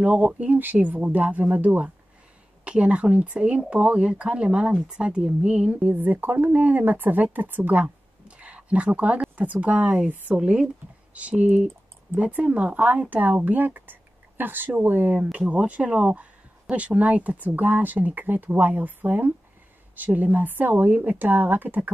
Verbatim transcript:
לא רואים שהיא ורודה, ומדוע? כי אנחנו נמצאים פה, כאן למעלה מצד ימין, זה כל מיני מצבי תצוגה. אנחנו כרגע תצוגה סוליד, שהיא בעצם מראה את האובייקט, איכשהו קירות שלו. הראשונה היא תצוגה שנקראת wire frame, שלמעשה רואים את ה, רק את הקו.